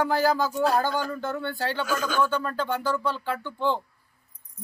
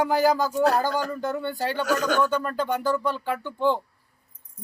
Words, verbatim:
మాకు ఆడవాళ్ళు ఉంటారు, మేము సైడ్ల పూట పోతామంటే వంద రూపాయలు కట్టు పో.